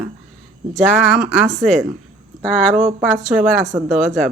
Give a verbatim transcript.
যা আম আছে তা আরও পাঁচ ছয়বার আচার দেওয়া যাবে।